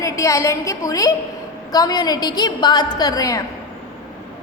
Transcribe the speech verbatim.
Community island की पूरी community की बात कर रहे हैं।